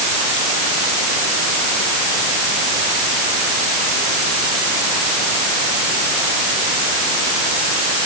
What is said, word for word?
(no speech)